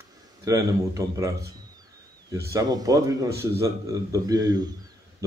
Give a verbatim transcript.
krenemo u tom pravcu. Jer samo podvigom se dobijaju